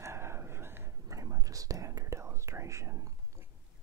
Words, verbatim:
have pretty much a standard illustration